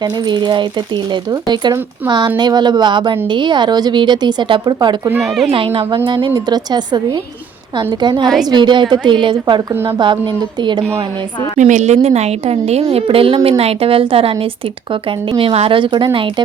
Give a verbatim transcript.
కానీ వీడియో అయితే తీయలేదు. ఇక్కడ మా అన్నయ్య వాళ్ళ బాబండి ఆ రోజు వీడియో తీసేటప్పుడు పడుకున్నాడు. నైన్ అవ్వగానే నిద్ర వచ్చేస్తుంది, అందుకని ఆ రోజు వీడియో అయితే తీయలేదు. పడుకున్న బాబుని ఎందుకు తీయడము అనేసి. మేము వెళ్ళింది నైట్ అండి. ఎప్పుడు వెళ్ళినా మీరు నైట్ వెళ్తారు అనేసి తిట్టుకోకండి. మేము ఆ రోజు కూడా నైట్